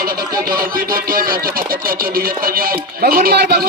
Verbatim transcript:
Bangun Mar, bangun.